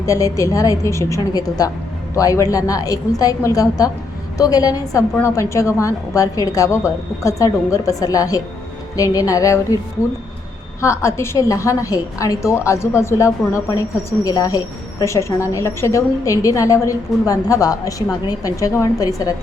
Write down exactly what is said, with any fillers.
विद्यालय तेल्हारा येथे शिक्षण घेत होता. तो आईवडिलांना एकुलता एक मुलगा होता. तो गेल्याने संपूर्ण पंचगव्हाण उबारखेड गावावर दुःखाचा डोंगर पसरला आहे. लेंडे नाल्यावरील पूल हा अतिशय लहान आहे आणि तो आजूबाजूला पूर्णपणे खचून गेला आहे. प्रशासनाने लक्ष देऊन लेंडे नाल्यावरील पूल बांधावा अशी मागणी पंचगव्हाण परिसरात